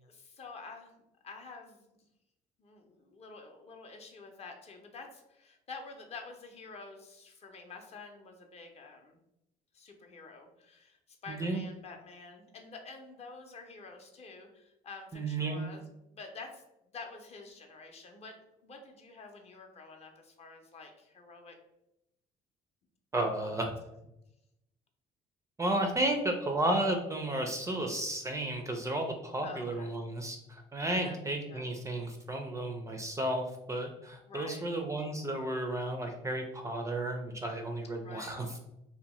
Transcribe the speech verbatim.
So I I have mm, little little issue with that too. But that's that were the, that was the heroes for me. My son was a big um, superhero, Spider Okay. Man, Batman, and the, and those are heroes too, um, Mm, fictional yeah. wise. But that's that was his generation. What what did you have when you were growing up as far as like heroic people? Uh, well, I think a lot of them are still the same because they're all the Oh, popular okay, ones. I mean, I didn't okay, take yeah, anything from them myself, but those right, were the ones that were around, like Harry Potter, which I only read one right. of.